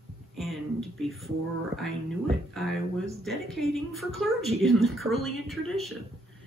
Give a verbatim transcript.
And before I knew it, I was dedicating for clergy in the Curlian tradition.